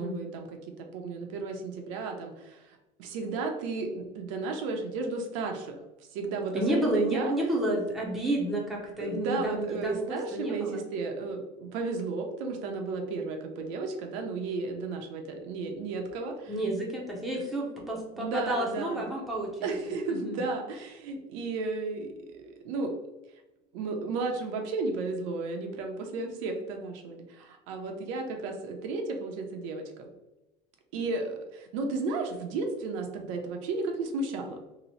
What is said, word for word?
там какие-то, помню, на первое сентября, там, всегда ты донашиваешь одежду старших. Всегда вот Не было, особенно не, я, не было обидно как-то, да, недо- вот э, недовольства старшей не моей было. сестре э, повезло, потому что она была первая как бы девочка, да, но ей донашивать э, не, не от кого. Не, за кем-то. Я все Да, попадала снова, а да. вам по очереди. Мгм. Да. И, э, ну, м- младшим вообще не повезло, и они прям после всех донашивали. А вот я как раз третья, получается, девочка. И, э, ну, ты знаешь, в детстве нас тогда это вообще никак не смущало.